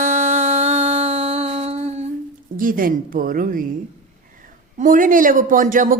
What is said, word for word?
இதன் பொருள் முழுநிலவு போன்ற